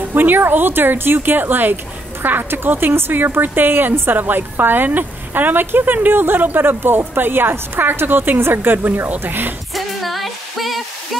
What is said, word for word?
When you're older, do you get like practical things for your birthday instead of like fun? And I'm like, you can do a little bit of both, but yes, practical things are good when you're older. Tonight we're